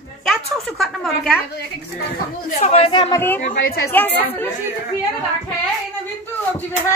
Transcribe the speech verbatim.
Ja, to sekunder må du gerne. Jeg ved, jeg kan ikke så godt komme ud. Så rykker jeg mig lige. Jeg vil bare lige tage et skridt. Ja, så vil jeg sige til pigerne, der er kage ind ad vinduet, om de vil have